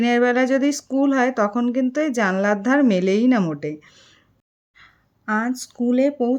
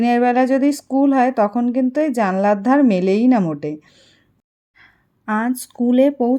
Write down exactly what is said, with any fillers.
দিনের বেলা যদি স্কুল হয় তখন কিন্তু এই জানলার ধার মেলেই না মোটে। আজ স্কুলে পৌঁছ